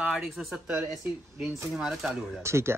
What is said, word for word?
आठ एक सौ सत्तर ऐसी रेंज से हमारा चालू हो जाता है। ठीक है,